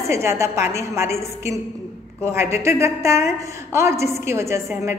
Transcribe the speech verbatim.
से ज़्यादा पानी हमारी स्किन को हाइड्रेटेड रखता है और जिसकी वजह से हमें